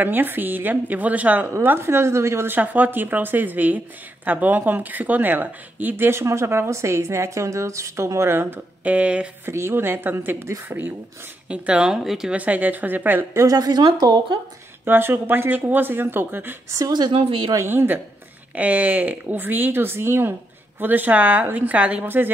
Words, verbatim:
pra minha filha. Eu vou deixar lá no finalzinho do vídeo, eu vou deixar a fotinho pra vocês verem, tá bom? Como que ficou nela. E deixa eu mostrar pra vocês, né? Aqui onde eu estou morando é frio, né? Tá no tempo de frio. Então, eu tive essa ideia de fazer pra ela. Eu já fiz uma touca. Eu acho que eu compartilhei com vocês a touca. Se vocês não viram ainda, é, o videozinho, vou deixar linkado aqui pra vocês verem.